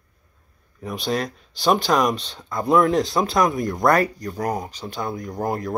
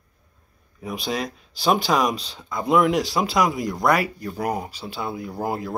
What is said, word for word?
You know what I'm saying? Sometimes, I've learned this. Sometimes when you're right, you're wrong. Sometimes when you're wrong, you're right.